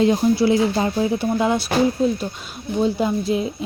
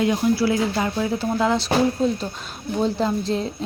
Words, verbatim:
যখন চলে যেত তারপরে তো তোমার দাদা স্কুল খুলতো, বলতাম যে